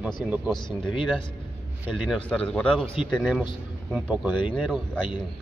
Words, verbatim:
Estamos haciendo cosas indebidas, el dinero está resguardado, sí tenemos un poco de dinero ahí en